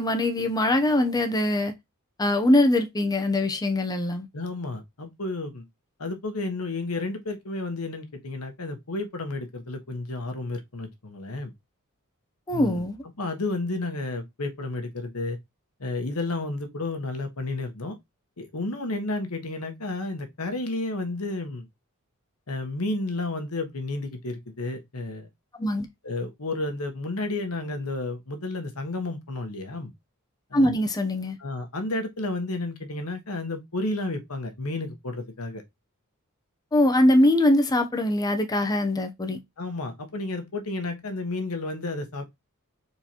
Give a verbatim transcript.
மனைவியும் அழகா வந்து அத அ உணர்ந்திருப்பீங்க அந்த விஷயங்கள் எல்லாம். ஆமா. அப்போ அதுபோக இன்னும் எங்க ரெண்டு பேருக்குமே வந்து என்னன்னு கேட்டீங்கன்னாக்கா, இந்த புகைப்படம் எடுக்கிறதுல கொஞ்சம் ஆர்வம் இருக்குன்னு வச்சுக்கோங்களேன். ஓ! ம். அப்ப அது வந்து நாங்க புகைப்படம் எடுக்கிறது, அ இதெல்லாம் வந்து கூட நல்லா பண்ணின்னு இருந்தோம். எ உன்னொன்னு என்னான்னு கேட்டீங்கன்னாக்கா, இந்த கரையிலேயே வந்து அ மீன்லாம் வந்து அப்படி நீந்திக்கிட்டு இருக்குது. அ ஆமாங்க. அ ஒரு அந்த முன்னாடியே நாங்க அந்த முதல்ல அந்த சங்கமம் போனோம் இல்லையா? ஆமா நீங்க சொன்னீங்க. அ அந்த இடத்துல வந்து என்னன்னு கேட்டீங்கன்னாக்கா, அந்த பொறிலாம் விப்பாங்க, மீனுக்கு போடுறதுக்காக. ஓ! அந்த மீன் வந்து சாப்பிடும் இல்லையா? அதுக்காக அந்த பொறி. ஆமா. அப்ப நீங்க அத போட்டீங்கன்னாக்கா, அந்த மீன்கள் வந்து அத சாப்